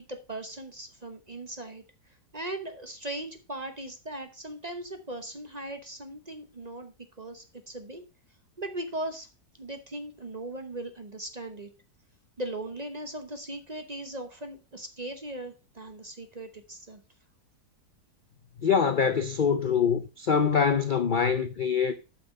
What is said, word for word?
the persons from inside. And strange part is that sometimes a person hides something not because it's a big, but because they think no one will understand it. The loneliness of the secret is often scarier than the secret itself. Yeah, that is so true. Sometimes the mind creates